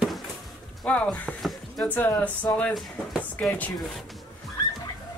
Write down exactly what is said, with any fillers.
Wow, that's a solid skate shoe.